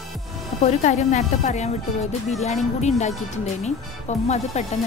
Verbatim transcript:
അപ്പോൾ ഒരു കാര്യം നേരത്തെ പറയാൻ വിട്ടുപോയത് ബിരിയാണിയും കൂടി ഉണ്ടാക്കിയിട്ടുണ്ടായിനി. അപ്പം അത് പെട്ടെന്ന്